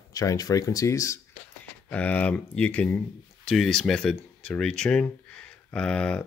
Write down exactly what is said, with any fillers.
change frequencies. Um, you can do this method to retune. Uh,